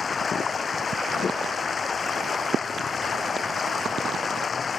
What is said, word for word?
(no speech)